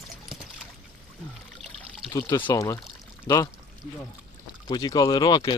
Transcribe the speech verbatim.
Тут те саме, да? Да. Потікали раки.